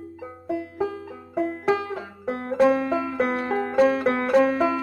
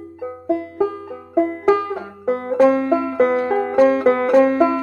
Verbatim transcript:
(no speech)